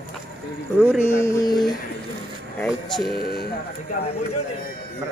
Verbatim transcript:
Luri. Hai, C.